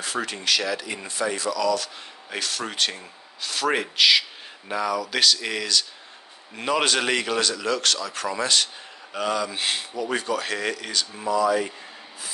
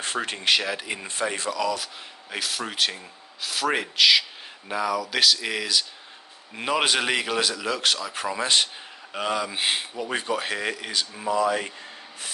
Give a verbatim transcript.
fruiting shed in favour of a fruiting fridge. Now this is not as illegal as it looks, I promise. Um, what we've got here is my